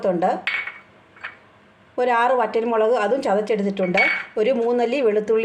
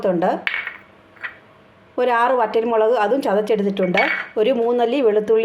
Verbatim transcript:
ണ്ട് ഒരു ആറ് വറ്റൽമുളക് അതും ചതച്ചെടുത്തിട്ടുണ്ട്. ഒരു മൂന്നല്ലി വെളുത്തുള്ളി